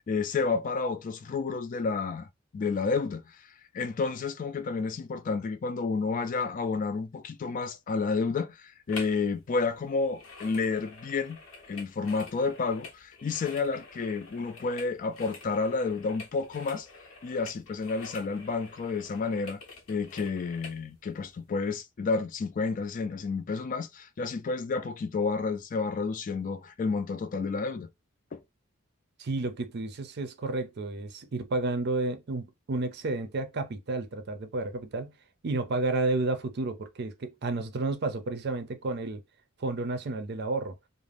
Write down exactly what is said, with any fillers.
eh, se va para otros rubros de la, de la deuda. Entonces, como que también es importante que cuando uno vaya a abonar un poquito más a la deuda, eh, pueda como leer bien el formato de pago y señalar que uno puede aportar a la deuda un poco más y así pues señalizarle al banco de esa manera eh, que, que pues tú puedes dar cincuenta, sesenta, cien mil pesos más y así pues de a poquito va, se va reduciendo el monto total de la deuda. Sí, lo que tú dices es correcto, es ir pagando eh, un, un excedente a capital, tratar de pagar a capital y no pagar a deuda a futuro, porque es que a nosotros nos pasó precisamente con el Fondo Nacional del Ahorro.